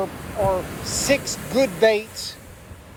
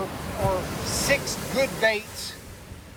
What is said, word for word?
Or six good dates